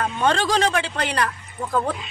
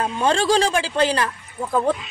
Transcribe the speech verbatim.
మరుగున పడిపోయిన ఒక